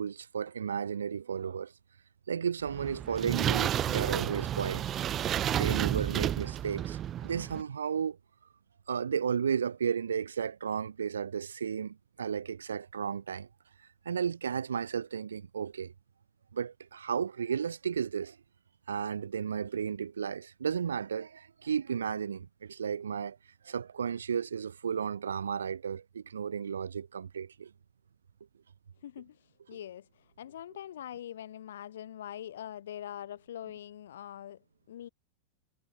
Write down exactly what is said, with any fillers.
rules for imaginary followers. Like if someone is following you so quietly and you will make mistakes, they somehow uh, they always appear in the exact wrong place at the same uh, like exact wrong time. And I'll catch myself thinking, okay, but how realistic is this? And then my brain replies, doesn't matter, keep imagining. It's like my subconscious is a full on drama writer, ignoring logic completely. Yes, and sometimes I even imagine why uh, there are uh, flowing uh, me.